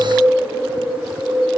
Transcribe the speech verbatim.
(no speech)